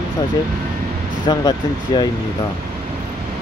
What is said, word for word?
사실 지상 같은 지하입니다.